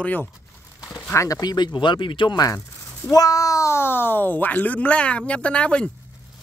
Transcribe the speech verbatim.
vô hai ta pi bây giờ pi bị chôm màn wow quả lươn la nhắm ta na vinh